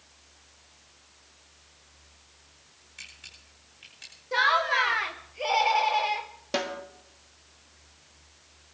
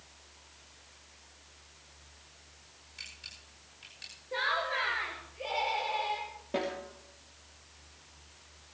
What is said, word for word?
(no speech)